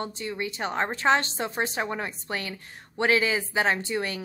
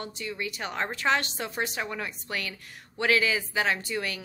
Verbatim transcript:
do retail arbitrage. So first I want to explain what it is that I'm doing